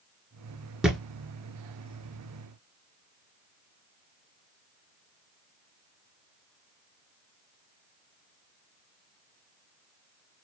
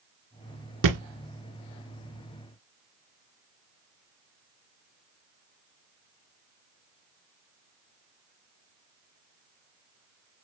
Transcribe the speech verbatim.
(no speech)